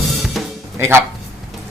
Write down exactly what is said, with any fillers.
นี่ครับ